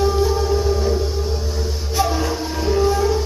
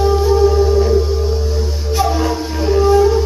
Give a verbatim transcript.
(no speech)